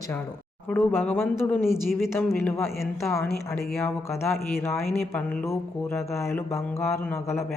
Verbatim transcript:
ఇచ్చాడు. అప్పుడు భగవంతుడు నీ జీవితం విలువ ఎంత అని అడిగావు కదా, ఈ రాయిని పండ్లు, కూరగాయలు, బంగారు నగల